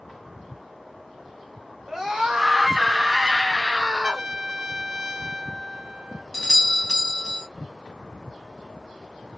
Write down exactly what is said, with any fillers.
(no speech)